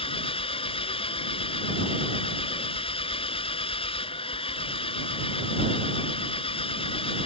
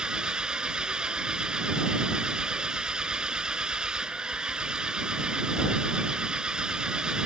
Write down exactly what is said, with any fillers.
(no speech)